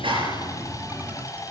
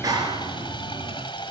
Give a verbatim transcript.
(no speech)